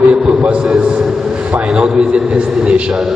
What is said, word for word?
Their purpose is find out where is your destination